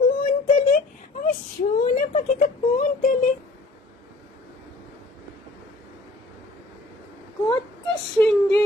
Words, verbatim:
কোনটালে আমার সোনা পাখিটা, কোনটালে কত সুন্দর।